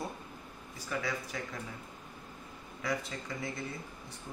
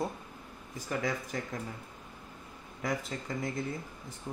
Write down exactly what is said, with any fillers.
इसका depth check करना है। डेप्थ चेक करने के लिए इसको